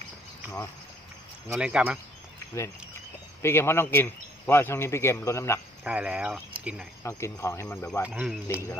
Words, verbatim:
อ๋อเราเล่นกล้ามไหมเล่นพี่เกมก็ต้องกินเพราะว่าช่วงนี้พี่เกมลดน้ำหนักใช่แล้วกินหน่อยต้องกินของให้มันแบบว่าดิ่ง